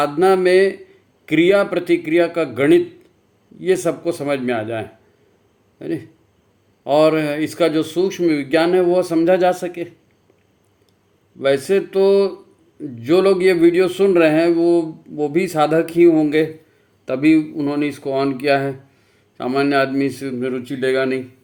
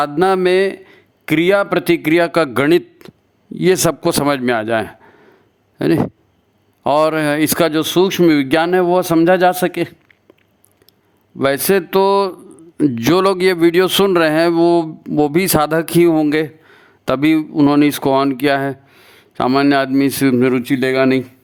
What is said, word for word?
साधना में क्रिया प्रतिक्रिया का गणित ये सबको समझ में आ जाए, है नहीं, और इसका जो सूक्ष्म विज्ञान है वो समझा जा सके। वैसे तो जो लोग ये वीडियो सुन रहे हैं वो वो भी साधक ही होंगे, तभी उन्होंने इसको ऑन किया है। सामान्य आदमी से उसमें रुचि लेगा नहीं।